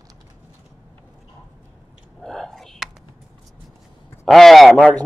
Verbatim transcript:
All right, Marcus.